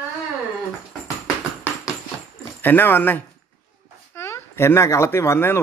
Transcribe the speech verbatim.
എന്നാ വന്നേ? എന്നാ കളത്തി വന്നേന്ന്